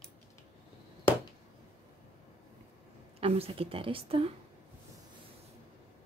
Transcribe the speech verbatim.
Vamos a quitar esto.